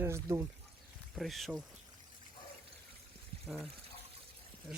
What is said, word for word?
Ждун прийшов.